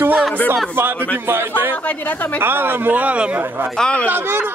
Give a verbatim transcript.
Tu é um safado demais, né? Alamo, Alamo, Alamo.